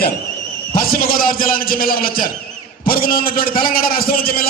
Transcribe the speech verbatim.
పశ్చిమ గోదావరి జిల్లా నుంచి మిల్లర్లు వచ్చారు. పొరుగున ఉన్నటువంటి తెలంగాణ రాష్ట్రం నుంచి మిల్లర్లు